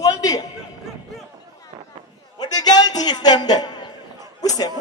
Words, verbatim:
All day. What the girl thief them there? We say,